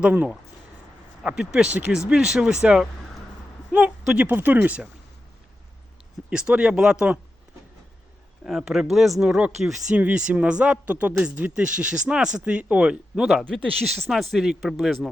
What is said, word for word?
давно. А підписчиків збільшилося. Ну, тоді повторюся. Історія була то приблизно років сім-вісім назад, то то десь дві тисячі шістнадцятий, ой, ну так, дві тисячі шістнадцятий рік приблизно.